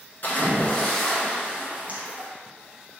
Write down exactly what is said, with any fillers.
(no speech)